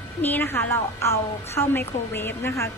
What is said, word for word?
นี่นะคะเราเอาเข้าไมโครเวฟนะคะ